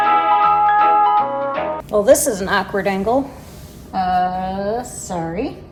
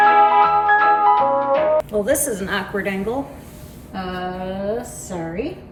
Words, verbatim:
Well, this is an awkward angle. Uh, sorry.